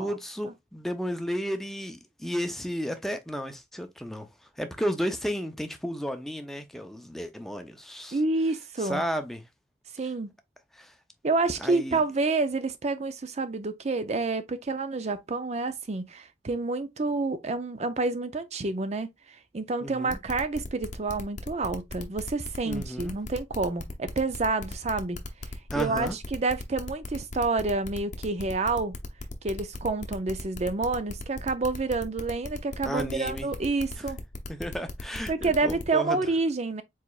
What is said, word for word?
Jutsu, Demon Slayer e, e esse. Até. Não, esse outro não. É porque os dois tem, tem tipo os Oni, né? Que é os demônios. Isso, Sabe? sim. Eu acho que Aí. talvez eles pegam isso, sabe do quê? É, porque lá no Japão é assim, tem muito, é um, é um país muito antigo, né? Então tem uma Uhum. carga espiritual muito alta. Você sente, Uhum. não tem como. É pesado, sabe? E eu acho Aham. que deve ter muita história meio que real que eles contam desses demônios que acabou virando lenda, que acabou Anime. virando isso. Porque Eu deve ter uma concordo. origem, né?